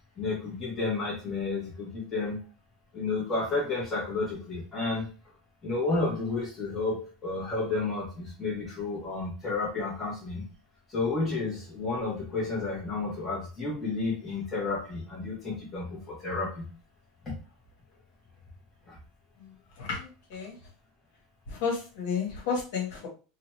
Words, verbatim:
You know, it could give them nightmares, it could give them, you know, it could affect them psychologically. And you know, one of the ways to help uh, help them out is maybe through um, therapy and counseling. So, which is one of the questions I now want to ask: do you believe in therapy, and do you think you can go for therapy? Okay. Firstly, first thing for